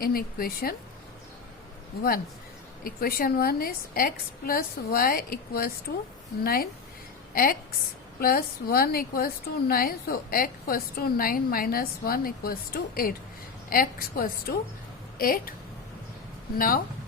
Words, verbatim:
in equation one. Equation one is x plus y equals to nine. X plus one equals to nine. So x equals to nine minus one equals to eight. X equals to eight. Now